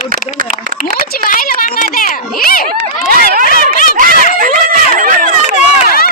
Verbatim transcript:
மூச்சு வாயில வாங்காத.